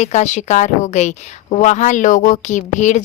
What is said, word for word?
का शिकार हो गई। वहां लोगों की भीड़